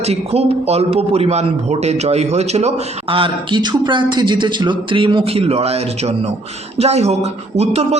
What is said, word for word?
খুব অল্প পরিমাণ ভোটে জয় হয়েছিল আর কিছু প্রার্থী জিতেছিল ত্রিমুখী লড়াইয়ের জন্য। যাই হোক, উত্তরপ্রদেশ